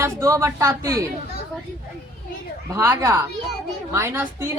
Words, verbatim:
दो बट्टा तीन भागा माइनस तीन